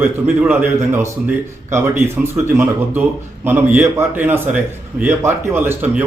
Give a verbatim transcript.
తొమ్మిది కూడా అదేవిధంగా వస్తుంది. కాబట్టి ఈ సంస్కృతి మనకు వద్దు. మనం ఏ పార్టీ అయినా సరే, ఏ పార్టీ వాళ్ళ ఇష్టం.